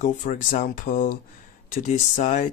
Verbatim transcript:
go, for example, to this site